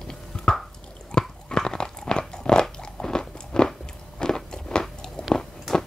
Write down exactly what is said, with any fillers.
(no speech)